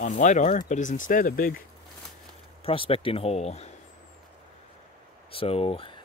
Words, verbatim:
on LiDAR, but is instead a big prospecting hole. So